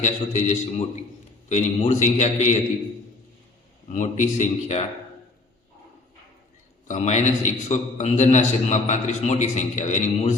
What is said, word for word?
સંખ્યા શું થઈ જશે? મોટી. તો એની મૂળ સંખ્યા કઈ હતી? મોટી સંખ્યા. તો માઇનસ એકસો પંદરના છેદમાં પાંત્રીસ મોટી સંખ્યા આવે, એની મૂળ